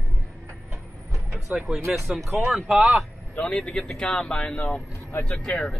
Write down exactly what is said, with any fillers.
Looks like we missed some corn, Pa. Don't need to get the combine though. I took care of it.